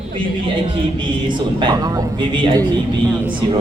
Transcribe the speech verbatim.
วี วี ไอ พี บี ศูนย์แปดหก วี วี ไอ พี บี ศูนย์